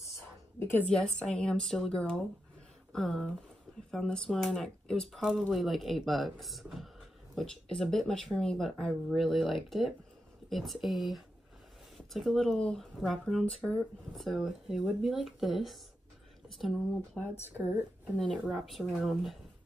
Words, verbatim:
because yes, I am still a girl. Uh, I found this one. I, it was probably like eight bucks, which is a bit much for me, but I really liked it. It's a, it's like a little wraparound skirt. So it would be like this, just a normal plaid skirt, and then it wraps around